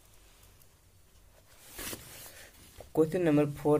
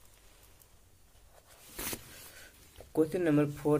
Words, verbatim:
question number four